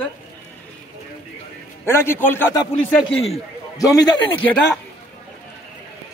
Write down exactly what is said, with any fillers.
এটা কি কলকাতা পুলিশের কি জমিদারি নাকি? এটা